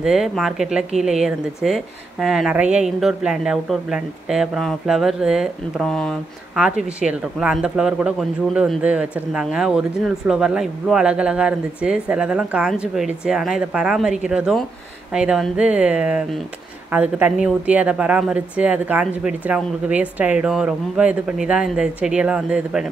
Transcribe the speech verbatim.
இது மார்க்கெட்டில் கீழேயே இருந்துச்சு. நிறைய இன்டோர் பிளான்ட், அவுட்டோர் பிளான்ட்டு, அப்புறம் ஃப்ளவரு, அப்புறம் ஆர்டிஃபிஷியல் இருக்கும்ல அந்த ஃப்ளவர் கூட கொஞ்சோண்டு வந்து வச்சுருந்தாங்க. ஒரிஜினல் ஃப்ளவர்லாம் இவ்வளோ அழகழகாக இருந்துச்சு. சிலதெல்லாம் காஞ்சி போயிடுச்சு. ஆனால் இதை பராமரிக்கிறதும் இதை வந்து அதுக்கு தண்ணி ஊற்றி அதை பராமரித்து அது காஞ்சி போயிடுச்சுன்னா அவங்களுக்கு வேஸ்ட் ஆகிடும். ரொம்ப இது பண்ணி தான் இந்த செடியெல்லாம் வந்து இது பண்ணி